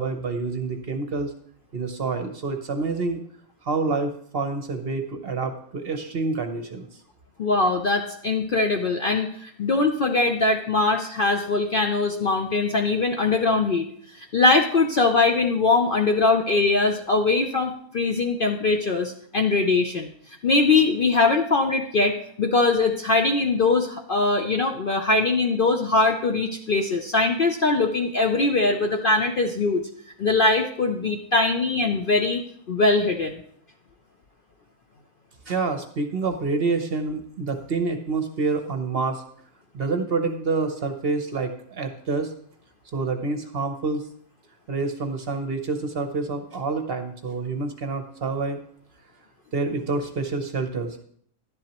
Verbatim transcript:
by using the chemicals in the soil. So it's amazing how life finds a way to adapt to extreme conditions. Wow, that's incredible. And don't forget that Mars has volcanoes, mountains, and even underground heat. Life could survive in warm underground areas away from freezing temperatures and radiation. Maybe we haven't found it yet because it's hiding in those, uh, you know, uh, hiding in those hard to reach places. Scientists are looking everywhere, but the planet is huge, and the life could be tiny and very well hidden. Yeah, speaking of radiation, the thin atmosphere on Mars doesn't protect the surface like Earth does. So that means harmful rays from the sun reaches the surface of all the time. So humans cannot survive there without special shelters.